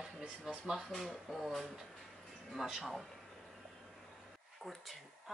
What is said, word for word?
ein bisschen was machen und mal schauen. Guten